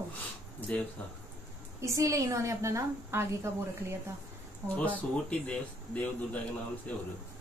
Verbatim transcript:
देव था, इसीलिए इन्होंने अपना नाम आगे का वो रख लिया था। और सूट ही देव देव दुर्गा के नाम से हो रहा।